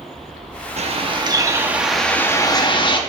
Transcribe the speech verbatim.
(no speech)